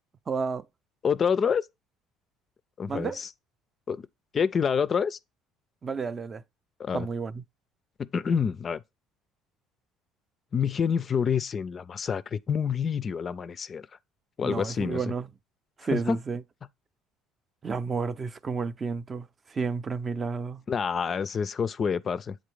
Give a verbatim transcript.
Wow. ¿Otra otra vez? ¿Mande? Pues, ¿qué? ¿Que la haga otra vez? Vale, dale, dale. Está Ah, muy bueno. a ver. Mi genio florece en la masacre como un lirio al amanecer. O algo No, es así, muy no sé. bueno. Sí, sí, sí. La muerte es como el viento, siempre a mi lado. Nah, ese es Josué, parce.